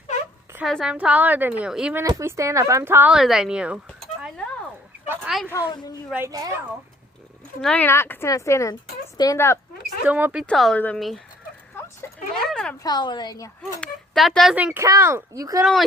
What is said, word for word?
Because I'm taller than you. Even if we stand up, I'm taller than you. I know. But I'm taller than you right now. No, you're not, because you're not standing. Stand up. Still won't be taller than me. I'm sitting there and I'm taller than you. That doesn't count. You could only